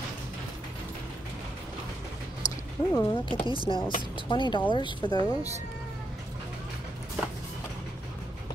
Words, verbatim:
Ooh, look at these nails. twenty dollars for those?